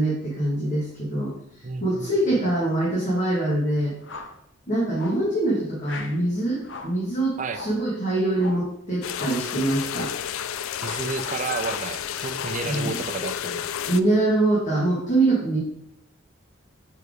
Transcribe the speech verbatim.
ねって感じですけど、もうついてからも割とサバイバルで、なんか日本人の人とか水水をすごい大量に持ってったりしてました。水からはない。ミネラルウォーターとかだったり。ミネラルウォーター、もうとにかく